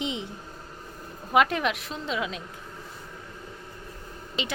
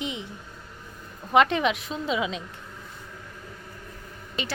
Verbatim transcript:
What ever, সুন্দর অনেক।